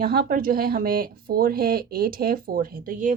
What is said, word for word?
यहाँ पर जो है हमें फोर है, एट है, फोर है, तो ये